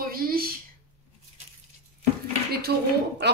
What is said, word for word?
Vie, les taureaux. Alors